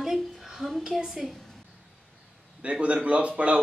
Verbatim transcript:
मालिक हम कैसे? देख उधर ग्लोव्स पड़ा